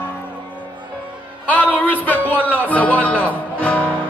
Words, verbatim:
All who respect one love, say one love.